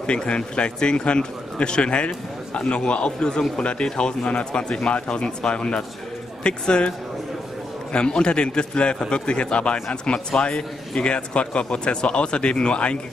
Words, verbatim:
Wie ihr vielleicht sehen könnt, ist schön hell, hat eine hohe Auflösung, Full H D neunzehnhundertzwanzig mal eintausendzweihundert Pixel. Ähm, unter dem Display verbirgt sich jetzt aber ein eins Komma zwei Gigahertz Quad-Core Prozessor, außerdem nur ein